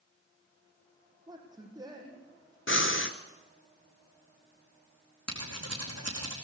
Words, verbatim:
What today?